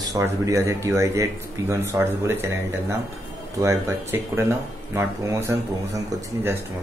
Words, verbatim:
Shorts video আছে টিওয়াইজেড পিগন shorts বলে চ্যানেলটার নাম, তো একবার চেক করে নাও। নট প্রমোশন, প্রমোশন করছি না, জাস্ট